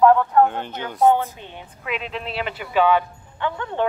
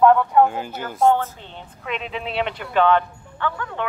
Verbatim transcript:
The Bible tells us we are fallen beings, created in the image of God. A little